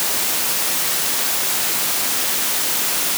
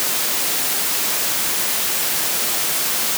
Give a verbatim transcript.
(no speech)